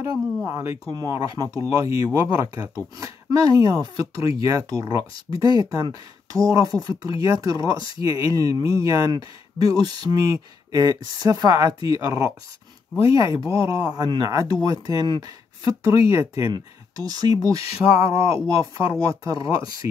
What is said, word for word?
السلام عليكم ورحمة الله وبركاته. ما هي فطريات الرأس؟ بداية تعرف فطريات الرأس علميا باسم سفعة الرأس، وهي عبارة عن عدوى فطرية تصيب الشعر وفروة الرأس